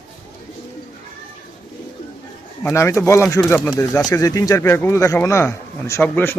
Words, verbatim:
মানে আমি তো বললাম শুরুতে আপনাদের আজকে যে তিন চার পেয়ার কবুতর দেখাবো না, মানে সবগুলো